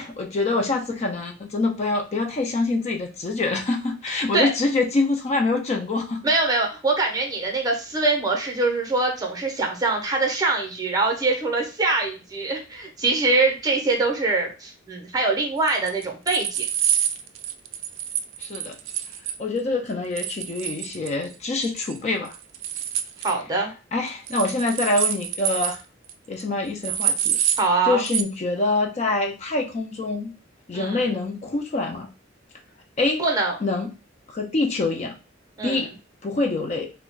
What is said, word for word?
我觉得我下次可能真的不要不要太相信自己的直觉了，我的直觉几乎从来没有准过。没有没有，我感觉你的那个思维模式就是说总是想象它的上一句，然后接触了下一句，其实这些都是嗯还有另外的那种背景。是的，我觉得这个可能也取决于一些知识储备吧。好的。哎，那我现在再来问你一个也是蛮有意思的话题。好啊。就是你觉得在太空中人类能哭出来吗？ A 不能，能和地球一样。 B 不会流泪